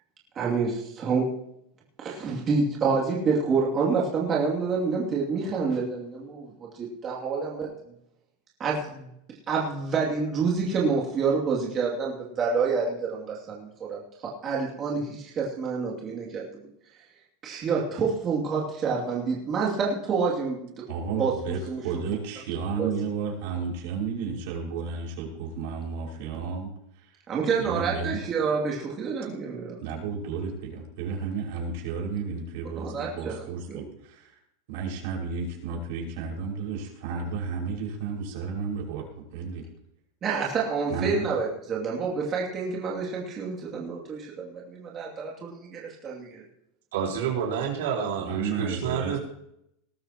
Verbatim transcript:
امیرسام بی آجی به قرآن رفتم پیام دادم میگم ت- میخنده میگم با جدا حالم بد. از اولین روزی که مافیا رو بازی کردم به ولای علی دارم قسم میخورم تا الان هیچ کس من ناتوی نکرده بود. کیا توف اون کارت شهروندید من سر تو حاجی آقا به بازپرسیمو خدا شروع کردم کیا تو هم یه بازی. بار عمو کیا میدونی چرا بلند شد گفت من مافیام؟ اما که ببین ناراحت یعنی نشی یا به شوخی دارم میگم. نه بابا دورت بگم. ببین همین عمو کیا رو میبینی توی بازی ناراحت چرا؟ باسپورس بود، من شب یک ناتوی کردم داداش، فردا همه ریختن رو سر من به قرآن بلی. نه اصلا آنفیر من نباید میزدم با به فکت اینکه من داشتم کیو میزدم ناتوی شدم بعد میمدن حداقل تو رو میگرفتن دیگه. بازی رو بلند کردم من روش من گوش معذرت نده.